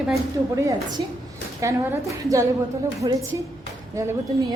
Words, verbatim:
এবার একটু উপরে যাচ্ছি, কেন বলো তো, জলের বোতলে ভরেছি, জলের বোতল নিয়ে